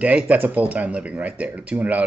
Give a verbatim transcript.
day, that's a full-time living right there. two hundred dollars